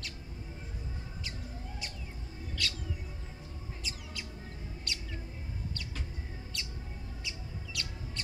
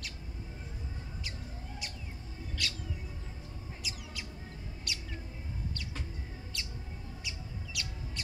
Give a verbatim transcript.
(no speech)